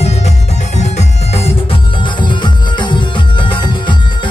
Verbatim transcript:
(no speech)